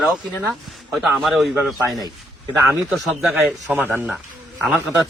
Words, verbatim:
তারাও কিনে না, হয়তো আমারও ওইভাবে পায় নাই, কিন্তু আমি তো সব জায়গায় সমাধান না। আমার কথা